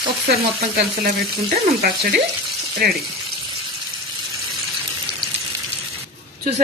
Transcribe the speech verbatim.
ఒకసారి మొత్తం కలిసేలా పెట్టుకుంటే మన పచ్చడి రెడీ.